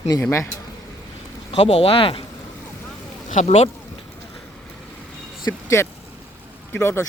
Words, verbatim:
นี่เห็นไหมเขาบอกว่าขับรถสิบเจ็ดกิโลต่อ